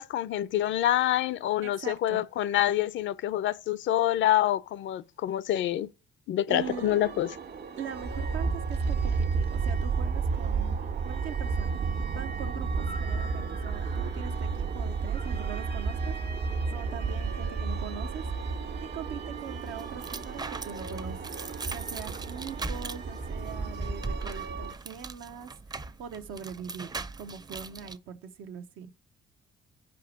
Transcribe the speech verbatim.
con gente online o no Exacto. se juega con nadie, sino que juegas tú sola o cómo, cómo se trata, cómo es la cosa. La mejor parte es que es competitivo, o sea, tú juegas con cualquier persona, van por grupos generalmente, o sea, tú tienes tu equipo de tres, aunque no los conozcas, son también gente que no conoces y compite contra otras personas que tú no conoces, ya sea equipos, ya sea de recolectar gemas o de sobrevivir, como Fortnite, por decirlo así.